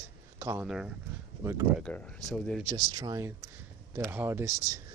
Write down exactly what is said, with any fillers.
Conor McGregor. So they're just trying their hardest